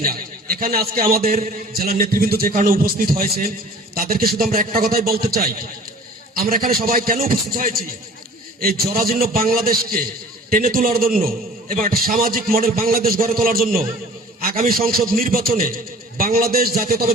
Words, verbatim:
এখানে আজকে আমাদের জেলার নেতৃবৃন্দ যে কারণে উপস্থিত হয়েছে তাদেরকে শুধু আমরা একটা কথাই বলতে চাই, আমরা এখানে সবাই কেন উপস্থিত হয়েছি? এই জরাজীর্ণ বাংলাদেশকে টেনে তোলার জন্য এবং একটা সামাজিক মডেল বাংলাদেশ গড়ে তোলার জন্য আগামী সংসদ নির্বাচনে বাংলাদেশ জাতীয়তাবাদী